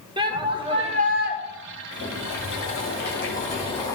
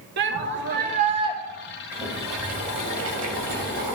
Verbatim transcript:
(no speech)